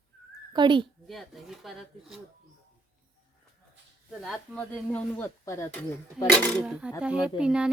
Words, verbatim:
कडी घ्या आता ही परातीत होत चल आतमध्ये नेऊन वत परात घेऊन परात घेते आता हे पिनाने